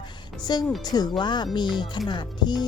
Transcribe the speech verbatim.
ซึ่งถือว่ามีขนาดที่